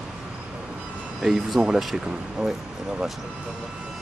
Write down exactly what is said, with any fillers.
Et ils vous ont relâché quand même. Oui, ils m'ont relâché.